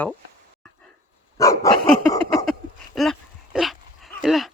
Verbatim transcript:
Ila, ila, ila.